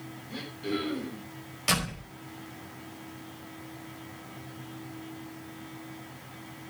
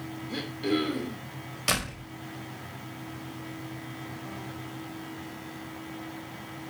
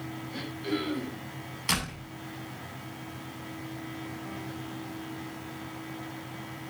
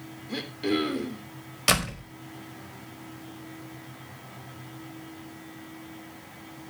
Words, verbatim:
(no speech)